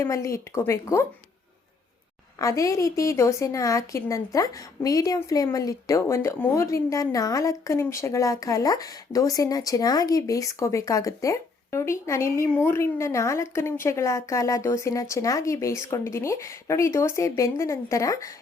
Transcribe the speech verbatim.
ಫ್ಲೇಮಲ್ಲಿ ಇಟ್ಕೋಬೇಕು. ಅದೇ ರೀತಿ ದೋಸೆನ ಹಾಕಿದ ನಂತರ ಮೀಡಿಯಮ್ ಫ್ಲೇಮಲ್ಲಿಟ್ಟು ಒಂದು ಮೂರರಿಂದ ನಾಲ್ಕು ನಿಮಿಷಗಳ ಕಾಲ ದೋಸೆನ ಚೆನ್ನಾಗಿ ಬೇಯಿಸ್ಕೋಬೇಕಾಗುತ್ತೆ. ನೋಡಿ, ನಾನಿಲ್ಲಿ ಮೂರರಿಂದ ನಾಲ್ಕು ನಿಮಿಷಗಳ ಕಾಲ ದೋಸೆನ ಚೆನ್ನಾಗಿ ಬೇಯಿಸ್ಕೊಂಡಿದ್ದೀನಿ. ನೋಡಿ, ದೋಸೆ ಬೆಂದ ನಂತರ